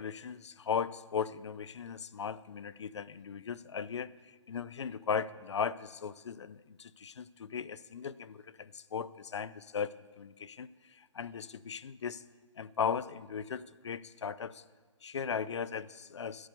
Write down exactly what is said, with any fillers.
Innovations, how it supports innovation in small communities and individuals. Earlier, innovation required large resources and institutions. Today, a single computer can support design, research, and communication and distribution. This empowers individuals to create startups, share ideas, and uh,